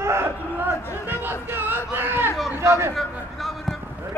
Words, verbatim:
Önüne baskı, önüne! Bir daha veriyorum, bir daha veriyorum.